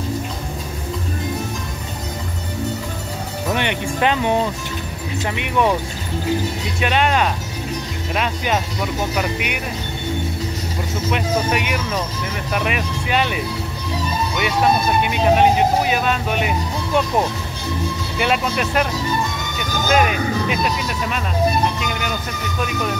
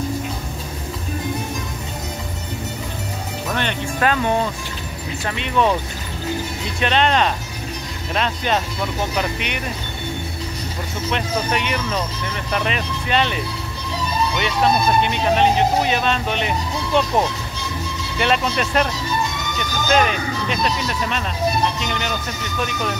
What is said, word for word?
Bueno, y aquí estamos, mis amigos, Michelada. Gracias por compartir y por supuesto seguirnos en nuestras redes sociales. Hoy estamos aquí en mi canal en YouTube llevándole un poco del acontecer que sucede este fin de semana aquí en el mero centro histórico de